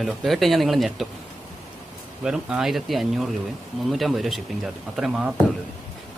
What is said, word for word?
Hello കേട്ട് കഴിഞ്ഞാൽ നിങ്ങൾ ഞെട്ടും. വെറും ആയിരത്തി അഞ്ഞൂറ് രൂപയും മുന്നൂറ്റമ്പത് രൂപ ഷിപ്പിംഗ് ചാർജും അത്രയും മാത്രമേ ഉള്ളൂ.